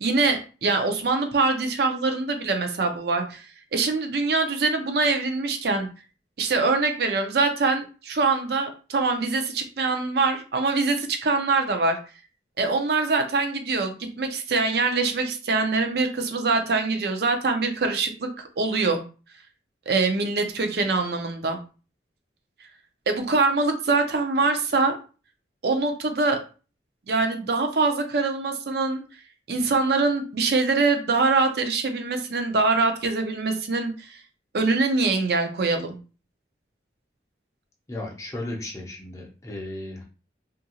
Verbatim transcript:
Yine, ya, Osmanlı padişahlarında bile mesela bu var. E, şimdi dünya düzeni buna evrilmişken, işte, örnek veriyorum, zaten şu anda tamam vizesi çıkmayan var ama vizesi çıkanlar da var. E, onlar zaten gidiyor. Gitmek isteyen, yerleşmek isteyenlerin bir kısmı zaten gidiyor. Zaten bir karışıklık oluyor, eee, millet kökeni anlamında. E, bu karmalık zaten varsa o noktada, yani, daha fazla karılmasının, insanların bir şeylere daha rahat erişebilmesinin, daha rahat gezebilmesinin önüne niye engel koyalım? Ya şöyle bir şey şimdi. eee